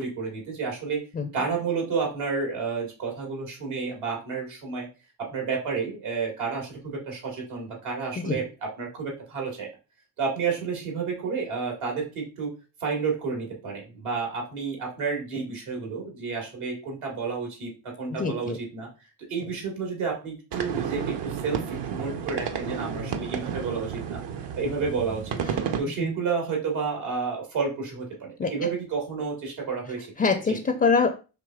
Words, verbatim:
করে দিতে যে আসলে হুম, কারা মূলত আপনার আ কথাগুলো শুনে বা আপনার সময় আপনার ব্যাপারে অ্যা কারা আসলে খুব একটা সচেতন বা কারা জি। আসলে আপনার খুব একটা ভালো চায় না। তো আপনি আসলে সেভাবে করে আ তাদেরকে একটু ফাইন্ড আউট করে নিতে পারেন। বা আপনি আপনার যেই বিষয়গুলো যে আসলে কোনটা বলা উচিত বা কোনটা জি, বলা জি। উচিত না। তো এই বিষয়গুলো যদি আপনি একটু নিজেকে একটু সেলফ একটু নোট করে রাখেন যে না আমার আসলে এভাবে বলা উচিত না। বা এভাবে বলা উচিত। তো সেগুলা হয়তোবা আ ফলপ্রসূ হতে পারে। তো না এ এভাবে কি কখনো চেষ্টা করা হয়েছে কিনা? হ্যাঁ, জি। চেষ্টা করা